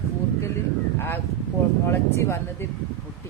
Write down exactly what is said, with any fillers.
കൂർക്കൽ ആ മുളച്ച് വന്നത് പൊട്ടി.